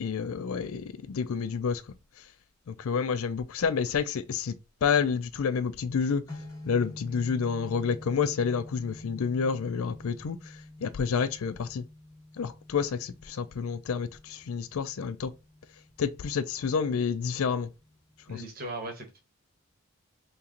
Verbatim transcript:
et, euh, ouais, et dégommer du boss, quoi. Donc euh, ouais, moi j'aime beaucoup ça, mais c'est vrai que c'est c'est pas du tout la même optique de jeu. Là, l'optique de jeu d'un roguelike comme moi, c'est aller d'un coup, je me fais une demi-heure, je m'améliore un peu et tout, et après j'arrête, je fais ma partie. Alors que toi, c'est vrai que c'est plus un peu long terme et tout, tu suis une histoire, c'est en même temps peut-être plus satisfaisant, mais différemment, je pense. L'histoire, ouais, c'est